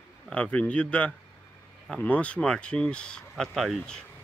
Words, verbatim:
Avenida Amâncio Martins, Ataíde.